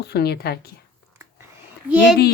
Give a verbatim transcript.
olsun yeter ki. Yedi.